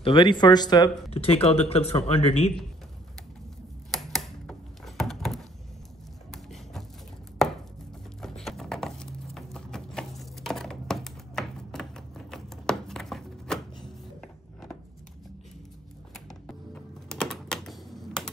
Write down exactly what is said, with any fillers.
The very first step, to take out the clips from underneath.